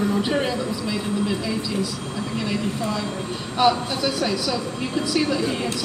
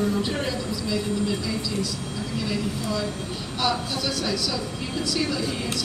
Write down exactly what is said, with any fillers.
in Ontario that was made in the mid eighties, I think in eighty-five. Uh, as I say, so you can see that he